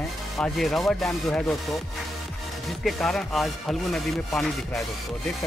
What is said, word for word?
आज ये रवा डैम जो है दोस्तों, जिसके कारण आज फल्गु नदी में पानी दिख रहा है दोस्तों, देख सकते